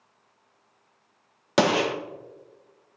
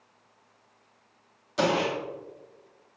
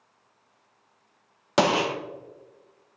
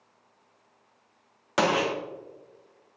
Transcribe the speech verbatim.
(no speech)